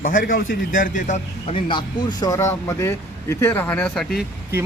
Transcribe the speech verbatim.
बाहेरगावचे विद्यार्थी येतात आणि नागपूर शहरामध्ये इथे राहण्यासाठी किंवा